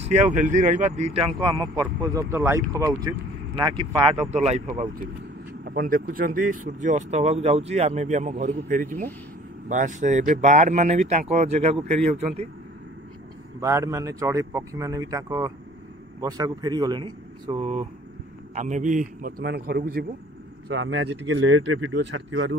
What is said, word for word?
सी आउ हेल्दी रहिबा दीटांको आम purpose of the life हवा उचित ना कि पार्ट ऑफ द लाइफ हवा उचित। अपन देखुचंती सूर्य अस्त हवा को जाउची आमे भी आम घर को फेरी जिमु बास एबे बार्ड माने भी तांको जगह को फेरी होउचंती बार्ड माने चढ़े पक्षी माने भी तांको बसा को फेरी गलेनी। सो आमे भी वर्तमान घर को जीवु। सो आमे आज टिके लेट रे वीडियो छाड़थिबारु